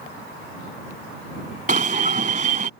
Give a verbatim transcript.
(no speech)